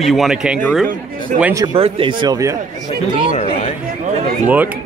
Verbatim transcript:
You want a kangaroo? When's your birthday, Sylvia? Look.